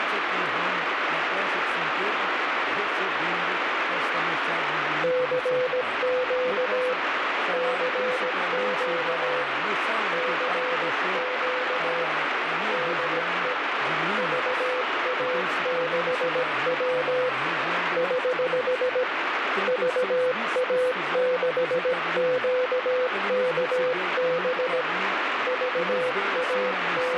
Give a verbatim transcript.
Você tem Roma na Praça de São Pedro recebendo esta mensagem bonita do Santo Padre. Eu posso falar principalmente da mensagem que o Papa deixou para a minha região de Minas, e principalmente a, a região do Leste-Oeste. trinta e seis bispos fizeram uma visita à Ele nos recebeu com muito carinho e nos deu assim uma mensagem